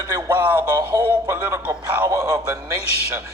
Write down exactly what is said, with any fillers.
while the whole political power of the nation